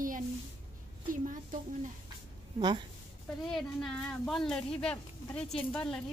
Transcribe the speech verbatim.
เรียนที่มาตกนั่นแหละมาประเทศนาบอนเลยที่แบบประเทศจีนบอนเลย